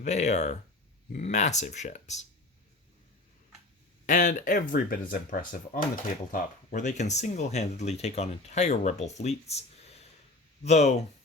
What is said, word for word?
They are massive ships. And every bit as impressive on the tabletop, where they can single-handedly take on entire rebel fleets. Though,